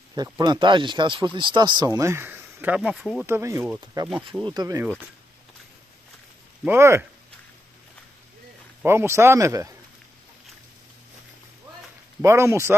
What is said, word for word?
É plantar, gente, aquelas frutas de estação, né? Acaba uma fruta, vem outra. Acaba uma fruta, vem outra. Amor! Bora almoçar, minha velha? Bora almoçar.